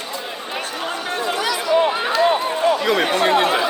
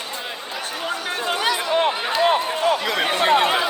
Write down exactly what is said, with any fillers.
이거 몇 번 경기인데?